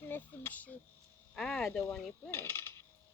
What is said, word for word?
Nasıl bir şey? Ah, the one you play.